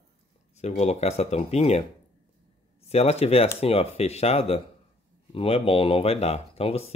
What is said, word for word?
Se eu colocar essa tampinha, se ela tiver assim, ó, fechada, não é bom, não vai dar. Então você